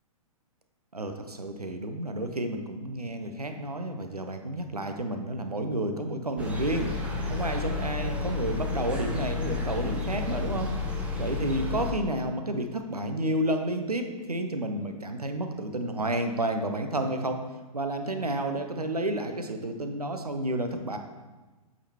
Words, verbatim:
Ừ, thật sự thì đúng là đôi khi mình cũng nghe người khác nói và giờ bạn cũng nhắc lại cho mình đó là mỗi người có mỗi con đường riêng, không ai giống ai, có người bắt đầu ở điểm này, có người bắt đầu ở điểm khác mà, đúng hông? Vậy thì có khi nào mà cái việc thất bại nhiều lần liên tiếp khiến cho mình mình cảm thấy mất tự tin hoàn toàn vào bản thân hay không? Và làm thế nào để có thể lấy lại cái sự tự tin đó sau nhiều lần thất bại?